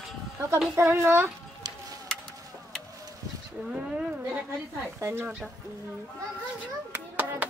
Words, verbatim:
हो का मित्रांनो हम्म खाली टाकली